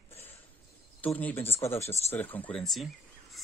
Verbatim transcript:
Turniej będzie składał się z czterech konkurencji.